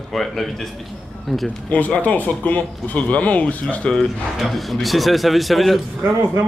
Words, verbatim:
Ouais, la vitesse pique. Ok. On, attends, on saute comment? On saute vraiment ou c'est juste... Euh, ça, ça veut, ça veut dire... vraiment, vraiment...